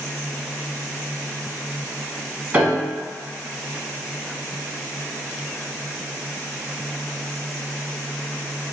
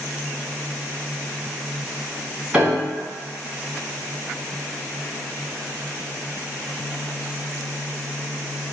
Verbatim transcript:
(no speech)